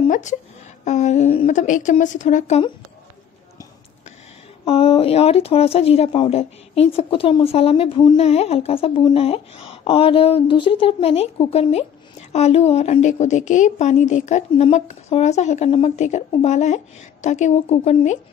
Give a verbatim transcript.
चम्मच मतलब एक चम्मच से थोड़ा कम और थोड़ा सा जीरा पाउडर, इन सबको थोड़ा मसाला में भूनना है, हल्का सा भूनना है। और दूसरी तरफ मैंने कुकर में आलू और अंडे को देके पानी देकर नमक थोड़ा सा हल्का नमक देकर उबाला है ताकि वो कुकर में